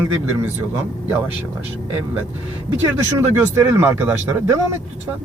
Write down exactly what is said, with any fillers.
Gidebilir miyiz yolum? Yavaş yavaş. Evet. Bir kere de şunu da gösterelim arkadaşlara. Devam et lütfen.